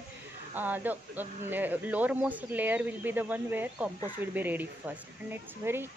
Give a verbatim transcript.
Uh, the uh, lowermost layer will be the one where compost will be ready first, and it's very